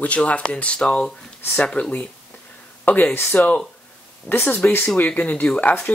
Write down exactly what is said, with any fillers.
which you'll have to install separately. Okay, so this is basically what you're going to do. After